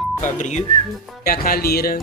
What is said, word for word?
Fabril e a Calira